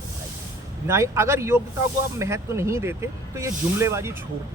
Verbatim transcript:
नहीं, अगर योग्यता को आप महत्व नहीं देते तो ये जुमलेबाजी छोड़